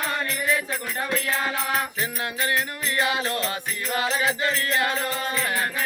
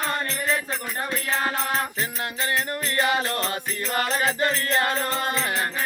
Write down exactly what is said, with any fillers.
నేను తెచ్చుకుంటా ఉయ్యాల చిన్నంగా నేను ఉయ్యాలో శివాల గద్ద ఉయ్యాలో